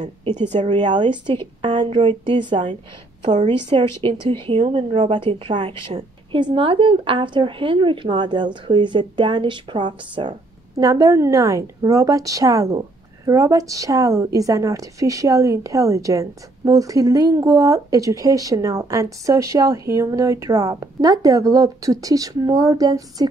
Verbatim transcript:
It is a realistic android designed for research into human-robot interaction. He is modeled after Henrik Model, who is a Danish professor. Number nine. Robot Chalu. Robot Chalu is an artificially intelligent, multilingual, educational, and social humanoid robot, not developed to teach more than six